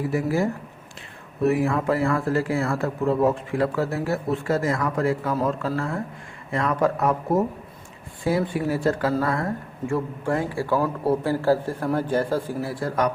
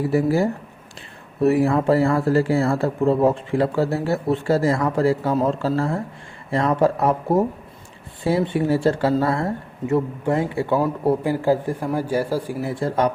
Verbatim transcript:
लिख देंगे तो यहाँ पर यहाँ से लेके यहाँ तक पूरा बॉक्स फिलअप कर देंगे। उसके बाद यहाँ पर एक काम और करना है, यहाँ पर आपको सेम सिग्नेचर करना है जो बैंक अकाउंट ओपन करते समय जैसा सिग्नेचर आप